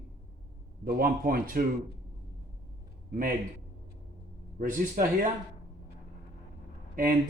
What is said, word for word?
the one point two meg resistor here, and